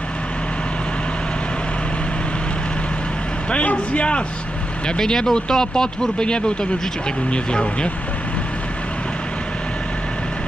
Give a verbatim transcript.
Ten zjazd! Jakby nie był to, potwór by nie był, to by w życiu tego nie zjechał, nie?